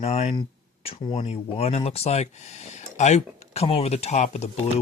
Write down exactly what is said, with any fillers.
nine twenty-one, it looks like. I come over the top of the blue